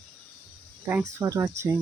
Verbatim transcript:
Thanks for watching.